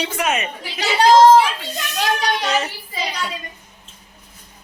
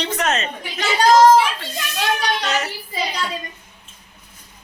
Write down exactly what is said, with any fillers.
tips आहे